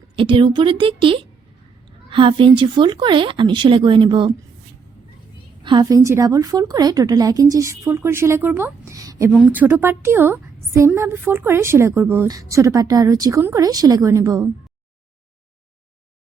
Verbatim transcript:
এটার উপরের দিকটি হাফ ইঞ্চি ফোল্ড করে আমি সেলাই করে নেব। হাফ ইঞ্চি ডাবল ফোল্ড করে টোটাল এক ইঞ্চি ফোল্ড করে সেলাই করব এবং ছোট পাটটিও সেম ভাবে ফোল্ড করে সেলাই করব। ছোট পাটটা আরো চিকন করে সেলাই করে নেব।